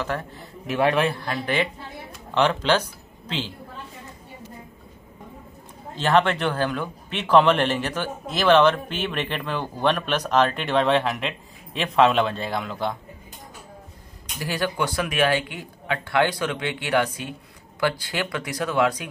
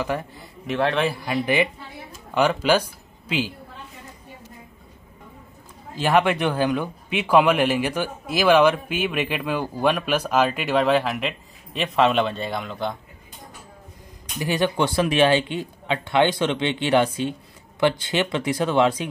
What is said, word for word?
होता है divide by hundred और प्लस पी। यहाँ पे जो है हम लोग पी कॉमन ले लेंगे तो ए बराबर पी ब्रैकेट में one plus R T divide by hundred, ये फार्मूला बन जाएगा हम लोग का। देखिए इसे क्वेश्चन दिया है कि अट्ठाईस सौ रुपये की राशि पर छः प्रतिशत वार्षिक